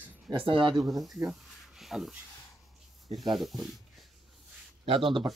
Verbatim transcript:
ਇਸ ਤਰ੍ਹਾਂ ਆਦੀ ਬਦਲ ਠੀਕ ਹੈ। ਆਲੋ ਜੀ ਇੱਕ ਆ ਦੇਖੋ ਜੀ, ਇਹ ਤਾਂ ਦੁਪੱਟਾ